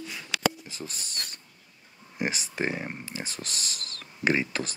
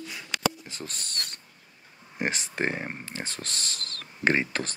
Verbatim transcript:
esos, este, esos gritos